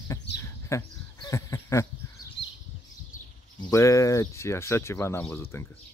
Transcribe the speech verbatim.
Bă, ce așa ceva n-am văzut încă.